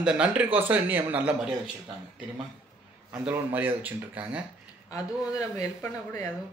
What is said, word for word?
அந்த நன்றி கோசம் இன்னும் நல்ல மரியாதை வச்சுருக்காங்க தெரியுமா, அந்தளவு மரியாதை வச்சுட்டு இருக்காங்க. அதுவும் வந்து நம்ம ஹெல்ப் பண்ணால் கூட எதுவும்